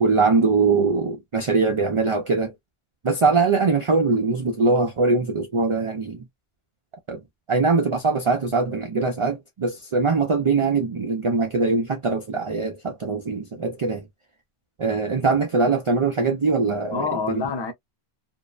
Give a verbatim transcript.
واللي عنده مشاريع بيعملها وكده. بس على الأقل يعني بنحاول نظبط اللي هو حوالي يوم في الأسبوع ده يعني. أي نعم بتبقى صعبة ساعات، وساعات بنأجلها ساعات، بس مهما طال بينا يعني بنتجمع كده يوم، حتى لو في الأعياد، حتى لو في المناسبات كده يعني. آه، أنت عندك في العيلة بتعملوا الحاجات دي ولا إيه اه اه لا الدنيا؟ انا